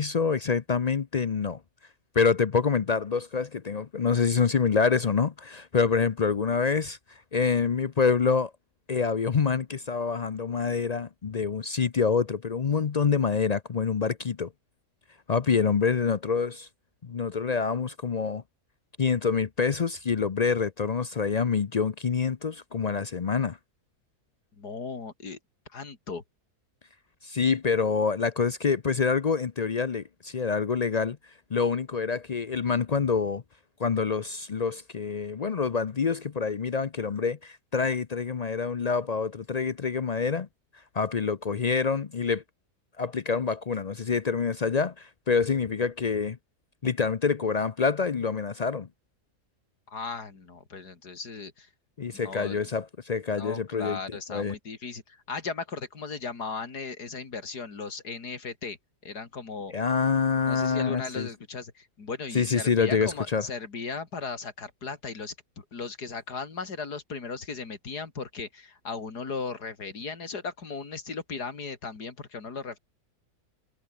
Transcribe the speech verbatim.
Eso exactamente no. Pero te puedo comentar dos cosas que tengo, no sé si son similares o no, pero por ejemplo, alguna vez en mi pueblo eh, había un man que estaba bajando madera de un sitio a otro, pero un montón de madera, como en un barquito. Papi, el hombre de nosotros, nosotros le dábamos como quinientos mil pesos y el hombre de retorno nos traía millón quinientos como a la semana. No, eh, tanto. Sí, pero la cosa es que, pues era algo, en teoría, le- sí, era algo legal. Lo único era que el man cuando, cuando los, los que, bueno, los bandidos que por ahí miraban que el hombre trae y traiga madera de un lado para otro, traiga y traiga madera, ah, pues lo cogieron y le aplicaron vacuna. No sé si el término está allá, pero significa que literalmente le cobraban plata y lo amenazaron. Ah, no, pero entonces, eh, Y se no, cayó esa, se cayó no, ese claro, proyectico estaba muy ahí. difícil. Ah, ya me acordé cómo se llamaban eh, esa inversión, los N F T. Eran como, no sé si Ah, alguna vez los sí, escuchaste. Bueno, y sí, sí, sí, lo servía llegué a como, escuchar. servía para sacar plata y los, que- los que sacaban más eran los primeros que se metían porque a uno lo referían. Eso era como un estilo pirámide también porque a uno lo